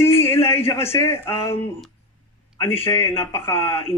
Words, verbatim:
Si Elijah kasi, um, ano siya eh, napaka